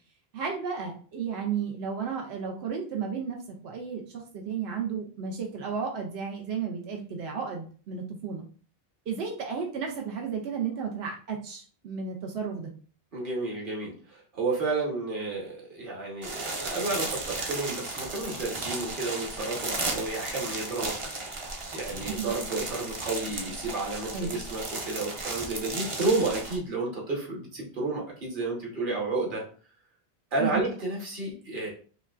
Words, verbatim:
هل بقى يعني لو أنا لو قارنت ما بين نَفْسك وأي شخص تاني عنده مشاكل أو عُقَد زي زي ما بيتقال كده، عُقَد من الطفولة، إزاي أنت أهِلت نَفْسك لحاجة زي كده إن أنت ما تتعقّدش من التصرُّف ده؟ جميل، جميل. هو فعلًا يعني أنا اللي فكّرت لهم بس ما كانوش دارسين وكده وبيتصرّفوا بعفوية، أحيانًا يضربك، يعني ضرب ضرب قوي يسيب علامات في أيوه. جسمك وكده والكلام زي ده، دي تروما أكيد لو أنت طفل بتسيب تروما أكيد زي ما أنتِ بتقولي أو عُقدة. أنا اهم. عالجت نَفْسي آآ